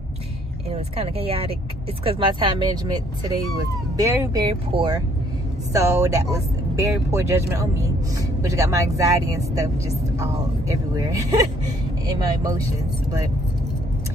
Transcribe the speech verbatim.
and it was kind of chaotic. It's because my time management today was very, very poor. So that was very poor judgment on me, which got my anxiety and stuff just all everywhere in my emotions. But